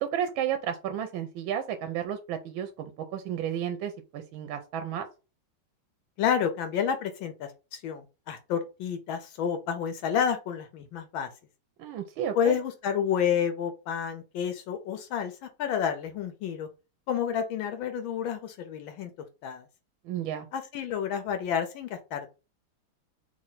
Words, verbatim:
¿Tú crees que hay otras formas sencillas de cambiar los platillos con pocos ingredientes y pues sin gastar más? Claro, cambia la presentación. Haz tortitas, sopas o ensaladas con las mismas bases. Mm, sí, ok. Puedes usar huevo, pan, queso o salsas para darles un giro, como gratinar verduras o servirlas en tostadas. Ya. Así logras variar sin gastar.